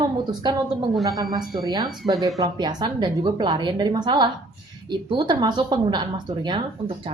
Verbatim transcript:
memutuskan untuk menggunakan Mas-Turiang sebagai pelampiasan dan juga pelarian dari masalah. Itu termasuk penggunaan Mas-Turiang untuk cara